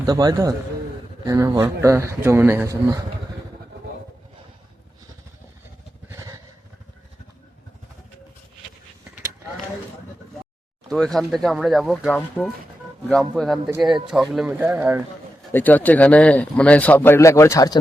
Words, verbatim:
তো পাই তো এখানে বরফটা জমে নেই জন্য তো এখান থেকে আমরা যাব গ্রামপুর গ্রামপুর এখান থেকে ছ কিলোমিটার আর দেখতে পাচ্ছি এখানে মানে সব গাড়িগুলো একবারে ছাড়ছে